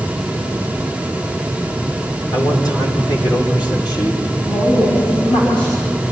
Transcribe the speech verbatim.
I want time to think it over, said she. Oh, you must.